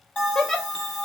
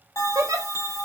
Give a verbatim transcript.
(no speech)